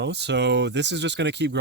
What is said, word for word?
So this is just going to keep growing.